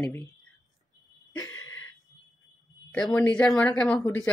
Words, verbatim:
নিবি তো মোৰ নিজৰ মনকে মই সুধিছোঁ